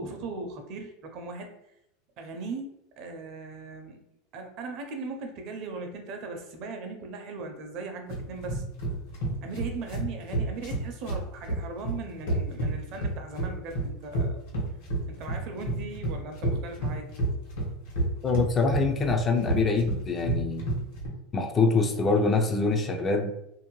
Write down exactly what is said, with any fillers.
وصوته خطير رقم واحد. اغانيه آه انا معاك ان ممكن تجلي اغنيتين ثلاثه بس باقي اغانيه كلها حلوه. انت ازاي عاجبك اتنين بس؟ امير عيد مغني اغاني امير عيد تحسه حاجه هربان من من من الفن بتاع زمان بجد. انت انت معايا في البوينت دي ولا انت مختلف معايا؟ هو بصراحة يمكن عشان أمير عيد يعني محطوط وسط برضه نفس زون الشباب